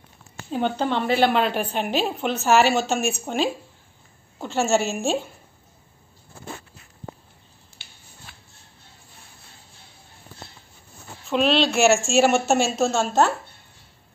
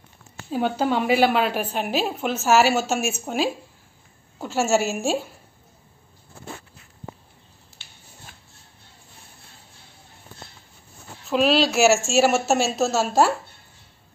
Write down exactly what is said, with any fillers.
ఇది మొత్తం umbrella model dress అండి. ఫుల్ శారీ మొత్తం తీసుకొని కుట్టడం జరిగింది. ఫుల్ గేర చీర మొత్తం ఎంత ఉందో అంతా